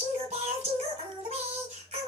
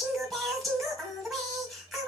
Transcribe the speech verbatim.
Jingle bells, jingle all the way.